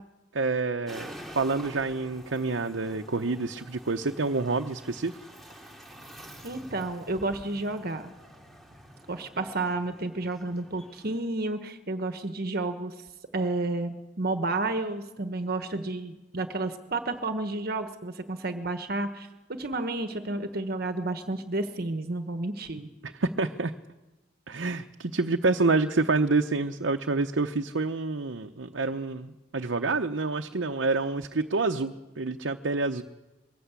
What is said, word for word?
é, falando já em caminhada, corrida, esse tipo de coisa, você tem algum hobby específico? Então, eu gosto de jogar. Gosto de passar meu tempo jogando um pouquinho. Eu gosto de jogos é, mobiles. Também gosto de daquelas plataformas de jogos que você consegue baixar. Ultimamente eu tenho, eu tenho jogado bastante The Sims, não vou mentir. Que tipo de personagem que você faz no The Sims? A última vez que eu fiz foi um... um- era um advogado? Não, acho que não. Era um escritor azul. Ele tinha pele azul.